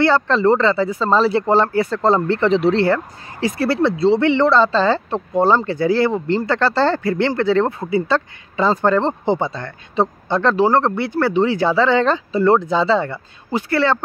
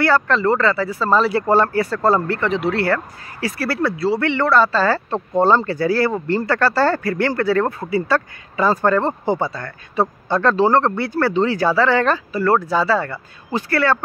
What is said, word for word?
भी आपका लोड रहता है, जैसे मान लीजिए कॉलम ए से कॉलम बी का जो दूरी है, इसके बीच में जो भी लोड आता है तो कॉलम के जरिए वो बीम तक आता है, फिर बीम के जरिए वो फुटिंग तक ट्रांसफर है वो हो पाता है। तो अगर दोनों के बीच में दूरी ज़्यादा रहेगा तो लोड ज़्यादा आएगा, उसके लिए आप